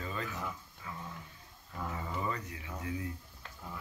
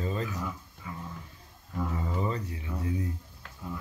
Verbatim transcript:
Hoje, hoje, hoje.